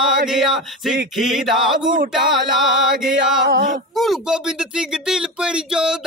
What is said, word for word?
गया, सिक्खी दा बूटा ला गया। गुरु गोबिंद सिंह दिल पर जो